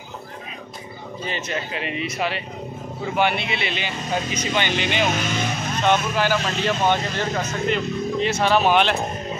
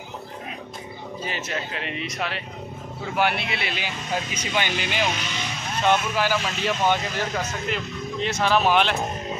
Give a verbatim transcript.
ये चेक करें जी, सारे कुर्बानी के ले लें, हर किसी भाई लेने हो शाहपुर कायरा मंडिया पा के विजिट कर सकते हो। ये सारा माल है।